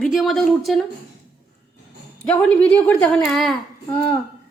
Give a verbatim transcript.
video মতো উঠছে না, যখনই ভিডিও করি তখন হ্যাঁ হ্যাঁ